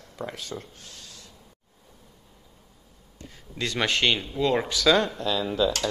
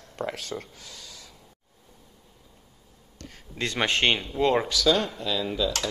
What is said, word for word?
pressure. This machine works, and uh,